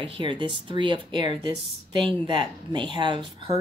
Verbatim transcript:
Here, this three of air, this thing that may have hurt